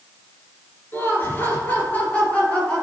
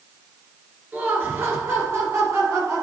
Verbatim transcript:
(no speech)